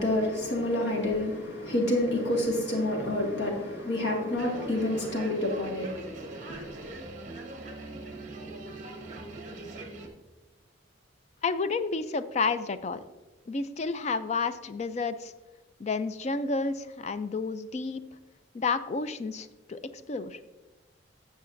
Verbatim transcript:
The similar hidden, hidden ecosystem on Earth that we have not even stumbled upon it. I wouldn't be surprised at all. We still have vast deserts, dense jungles, and those deep, dark oceans to explore.